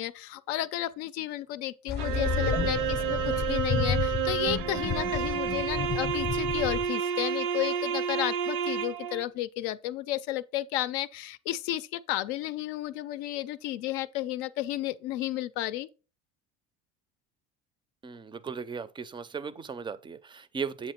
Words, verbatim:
है। और अगर अपने जीवन को देखती हूँ, मुझे ऐसा लगता है कि इसमें कुछ भी नहीं है। तो ये कहीं न कहीं मुझे ना अ, पीछे की ओर खींचता है, मेरे को एक नकारात्मक चीज़ों की तरफ लेके जाता है। मुझे ऐसा लगता है क्या मैं इस चीज़ के काबिल नहीं हूँ, मुझे मुझे ये जो चीज़ें हैं कहीं न कहीं न नहीं मिल पा रही। हुँ, बिल्कुल देखिए आपकी समस्या बिल्कुल समझ आती है। ये बताइए